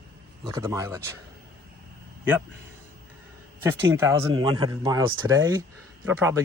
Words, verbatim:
Look at the mileage. Yep, fifteen thousand one hundred miles today. It'll probably